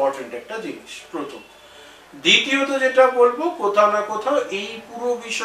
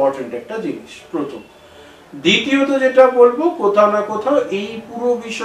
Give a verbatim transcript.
Important একটা জিনিস প্রথম। দ্বিতীয়ত যেটা বলবো, কোথাও না কোথাও এই পুরো বিষয়